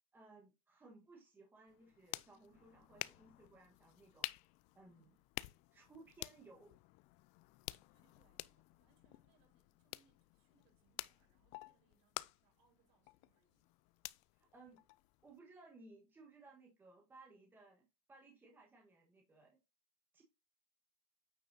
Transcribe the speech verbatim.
呃，很不喜欢就是小红书上或者是 Instagram 上那种，嗯，出片有。嗯，我不知道你知不知道那个巴黎的巴黎铁塔下面那个。